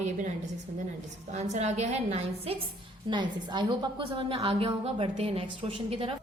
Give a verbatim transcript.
ये भी ninety six में नाइन्टी सिक्स। आंसर आ गया है nine six nine six. I hope आपको समझ में आ गया होगा। बढ़ते हैं नेक्स्ट क्वेश्चन की तरफ।